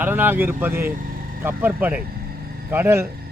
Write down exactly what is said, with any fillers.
அரணாக இருப்பது கப்பற்படை. கடல்